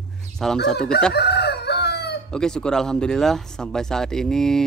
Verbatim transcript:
salam satu kita. Oke, syukur alhamdulillah sampai saat ini